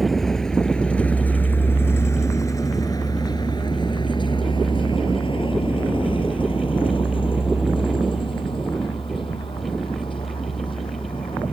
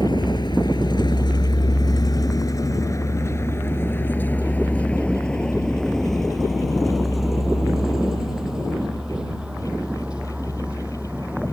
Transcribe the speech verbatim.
(no speech)